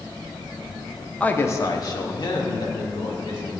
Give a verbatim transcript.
I guess I shall go and let him go and visit